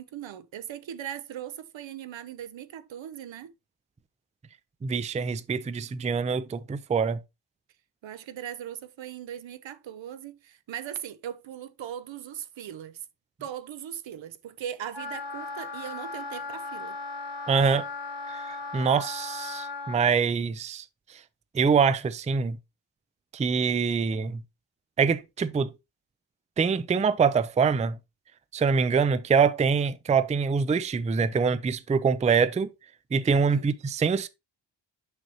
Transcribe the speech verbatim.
muito, não. Eu sei que Dressrosa foi animado em dois mil e quatorze, né? Vixe, a respeito disso, Diana, eu tô por fora. Eu acho que Dressrosa foi em dois mil e quatorze. Mas assim, eu pulo todos os fillers. Todos os fillers. Porque a vida é curta e eu não tenho tempo pra fila. Aham. Nossa, mas eu acho assim que é que tipo tem, tem uma plataforma, se eu não me engano, que ela tem que ela tem os dois tipos, né? Tem o One Piece por completo e tem o One Piece sem os